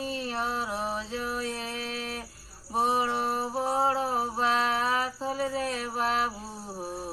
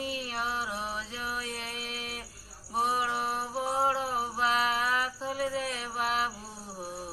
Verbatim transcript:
જોઈએ બળો બળો બાખલ રે બાબુ